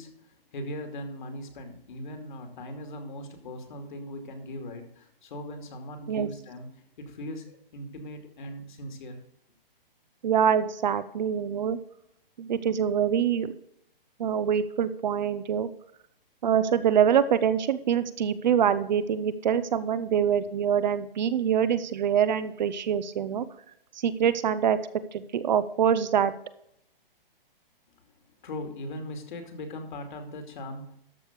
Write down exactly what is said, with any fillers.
heavier than money spent. Even uh, time is the most personal thing we can give, right? So when someone gives Yes. time, it feels intimate and sincere. Yeah, exactly. You know, it is a very uh, weightful point. You know. Uh, so the level of attention feels deeply validating. It tells someone they were heard, and being heard is rare and precious. You know, Secret Santa unexpectedly offers that. True, even mistakes become part of the charm.